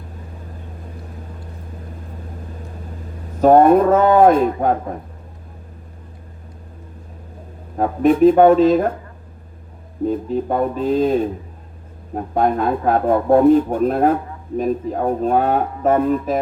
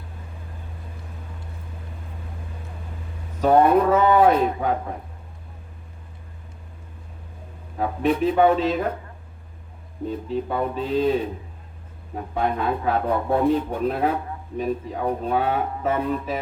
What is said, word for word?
สองร้อยพลาดไปครับบีบดีเบาดีครับบีบดีเบาดีนะปลายหางขาดออกบ่มีผลนะครับเมนสิเอาหัวดำแต่